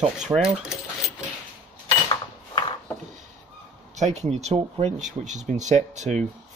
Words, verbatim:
top shroud, taking your torque wrench, which has been set to